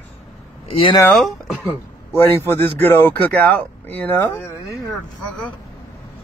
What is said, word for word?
You know? Waiting for this good old cookout, you know? Yeah, you heard the fucker.